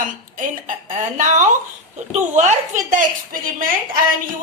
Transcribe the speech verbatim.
Um, in, uh, now to work with the experiment I am using